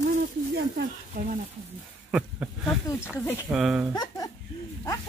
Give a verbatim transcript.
Mana kızım tak, mana kızım. Tatlı uç kızım.